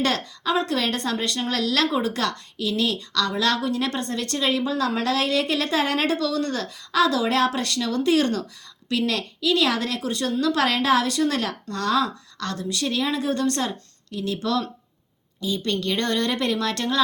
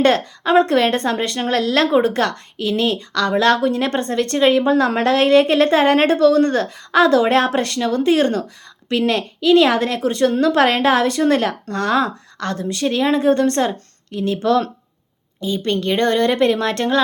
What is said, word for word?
അവൾക്ക് വേണ്ട സംരക്ഷണങ്ങളെല്ലാം കൊടുക്കുക. ഇനി അവൾ ആ കുഞ്ഞിനെ പ്രസവിച്ചു കഴിയുമ്പോൾ നമ്മുടെ കയ്യിലേക്കല്ലേ തരാനായിട്ട് പോകുന്നത്. അതോടെ ആ പ്രശ്നവും തീർന്നു. പിന്നെ ഇനി അതിനെക്കുറിച്ചൊന്നും പറയേണ്ട ആവശ്യമൊന്നുമില്ല. ആ അതും ശരിയാണ് ഗൗതം സാർ. ഇനിയിപ്പോൾ ഈ പിങ്കിയുടെ ഓരോരോ പെരുമാറ്റങ്ങൾ